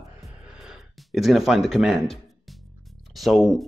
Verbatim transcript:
it's going to find the command. So